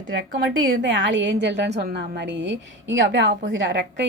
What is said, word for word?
ரெக்கை மட்டும் இருந்து ஆள் ஏஞ்சல்றான்னு சொன்ன மாதிரி இங்கே அப்படியே ஆப்போசிட்டாக ரெக்கை